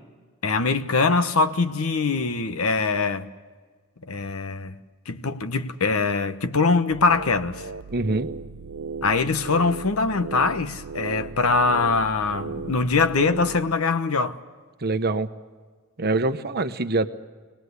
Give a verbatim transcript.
É americana, só que de, é, é, que, pu- de, é, que pulam de paraquedas. Uhum. Aí eles foram fundamentais é, para no dia D da Segunda Guerra Mundial. Legal. É, eu já ouvi falar nesse dia.